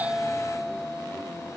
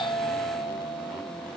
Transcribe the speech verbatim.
(no speech)